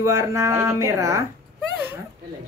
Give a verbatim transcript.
warna merah.